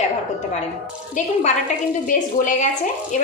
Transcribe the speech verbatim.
ব্যবহার করতে পারেন। দেখুন বাটারটা কিন্তু বেশ গলে গেছে। এবার